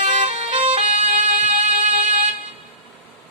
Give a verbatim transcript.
(no speech)